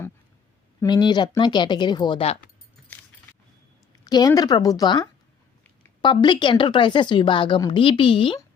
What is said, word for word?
Miniratna category హోదా. కేంద్ర ప్రభుత్వ పబ్లిక్ ఎంటర్ప్రైజెస్ విభాగం డిపిఈ